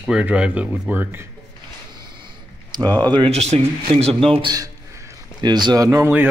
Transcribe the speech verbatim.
square drive that would work. Uh, other interesting things of note is uh, normally